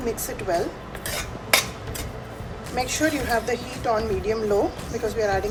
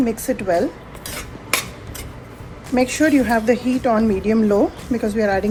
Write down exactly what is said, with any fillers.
Mix it well. Make sure you have the heat on medium low because we are adding